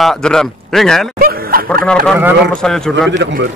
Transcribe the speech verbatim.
Jordan. Ya kan? Perkenalkan nama saya Jordan.